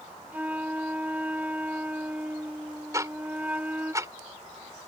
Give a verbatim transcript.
(no speech)